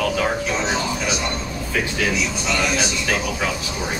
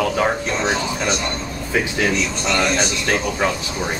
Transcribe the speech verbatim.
Dark, kind of fixed in uh, as a staple throughout the story.